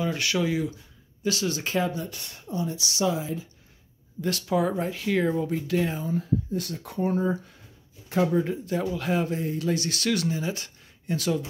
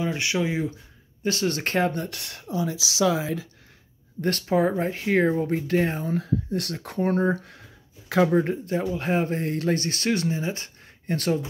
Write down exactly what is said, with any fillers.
I wanted to show you, this is a cabinet on its side. This part right here will be down. This is a corner cupboard that will have a Lazy Susan in it, and so